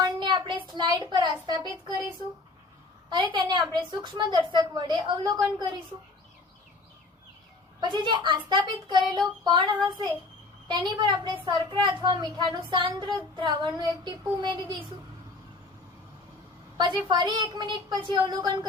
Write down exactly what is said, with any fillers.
ત્રણને આપણે સ્લાઇડ પર આસ્થાપિત કરીશું અને તેને આપણે સૂક્ષ્મ દર્શક વડે અવલોકન કરીશું. પછી જે આસ્થાપિત કરેલો પણ હશે તેની પર આપણે શર્કરા અથવા મીઠાનું સાંદ્ર દ્રાવણનું એક ટીપું ઉમેરી દઈશું. પછી ફરી એક મિનિટ પછી અવલોકન